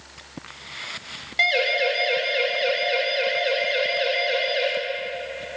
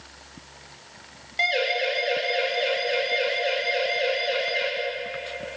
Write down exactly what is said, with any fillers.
(no speech)